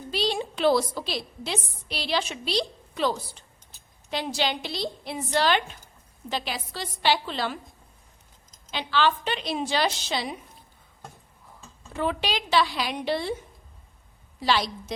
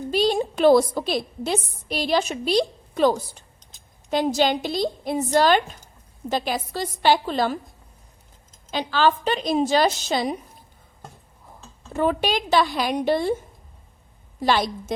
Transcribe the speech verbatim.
be enclosed. Okay, this area should be closed. Then gently insert the cascospeculum, and after insertion rotate the handle like this.